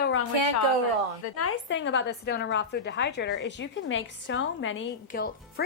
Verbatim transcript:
Go wrong with Can't chocolate. go wrong. The nice thing about the Sedona Raw Food Dehydrator is you can make so many guilt-free